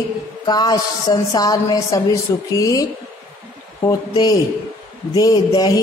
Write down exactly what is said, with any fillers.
काश संसार में सभी सुखी होते। दे दही